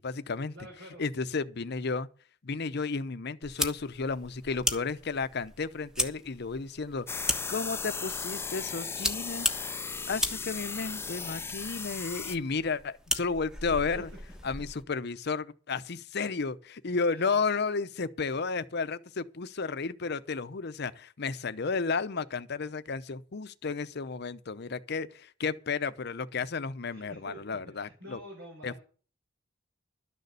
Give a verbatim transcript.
básicamente. Claro, claro. Entonces vine yo, vine yo y en mi mente solo surgió la música y lo peor es que la canté frente a él y le voy diciendo, ¿cómo te pusiste esos jeans? Hace que mi mente maquine. Y mira, solo volteo a ver a mi supervisor así serio. Y yo, no, no, y se pegó. Después al rato se puso a reír, pero te lo juro, o sea, me salió del alma cantar esa canción justo en ese momento. Mira, qué, qué pena, pero es lo que hacen los memes, hermano, la verdad. Lo, No, no, es- man.